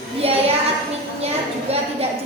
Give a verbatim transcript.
Biaya adminnya juga tidak